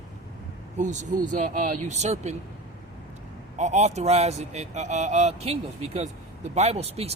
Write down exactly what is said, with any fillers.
who's who's uh, uh, usurping uh, authorized uh, uh, uh, kingdoms, because the Bible speaks